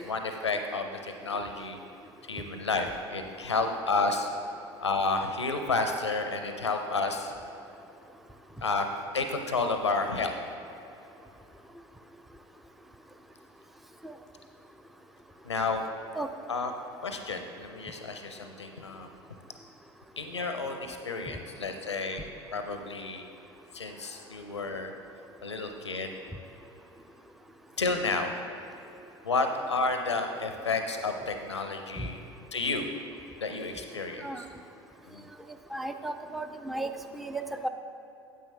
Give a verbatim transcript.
One effect of the technology to human life, it helps us uh, heal faster, and it helps us uh, take control of our health. Now, uh, question, let me just ask you something. Um, in your own experience, let's say probably since you were a little kid till now, what are the effects of technology to you that you experience? Uh, if I talk about the, my experience about